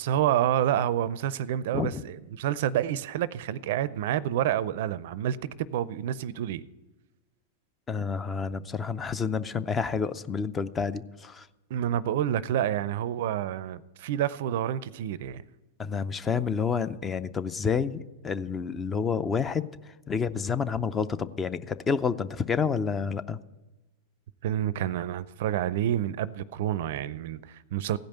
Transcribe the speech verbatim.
بس هو اه لا هو مسلسل جامد قوي، بس المسلسل بقى يسحلك، يخليك قاعد معاه بالورقه والقلم عمال تكتب هو بي... الناس دي بتقول ايه. آه انا بصراحه انا حاسس ان انا مش فاهم اي حاجه اصلا من اللي انت قلتها دي. ما انا بقول لك لا يعني هو في لف ودوران كتير يعني. انا مش فاهم اللي هو يعني، طب ازاي اللي هو واحد رجع بالزمن عمل غلطه؟ طب يعني كانت ايه الغلطه، انت فاكرها ولا لا؟ الفيلم كان انا هتفرج عليه من قبل كورونا يعني، من المسلسل